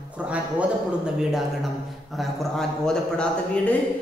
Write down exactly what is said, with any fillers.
ഖുർആൻ ഓതപ്പെടുന്ന വീടാകണം. ഖുർആൻ ഓതപ്പെടാത്ത വീട്